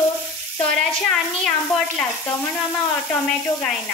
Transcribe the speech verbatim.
तोराचें आनी आंबट लागता म्हणून हांव टोमॅटो घायना.